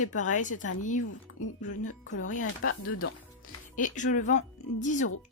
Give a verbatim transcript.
C'est pareil, c'est un livre où je ne colorerai pas dedans. Et je le vends dix euros.